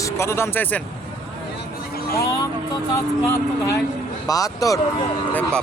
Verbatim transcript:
কত দাম চাইছেন? বাহাত্তর।